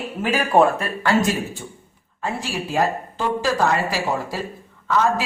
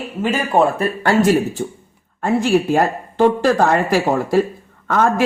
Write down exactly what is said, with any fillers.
Middle കോളത്തിൽ അഞ്ച് ലഭിച്ചു. അഞ്ച് കിട്ടിയാൽ തൊട്ട് താഴത്തെ കോളത്തിൽ ആദ്യ